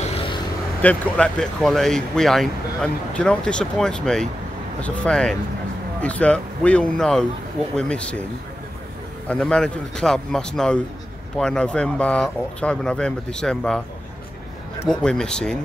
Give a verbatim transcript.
They've got that bit of quality, we ain't. And do you know what disappoints me as a fan is that we all know what we're missing, and the manager of the club must know by November, October, November, December what we're missing.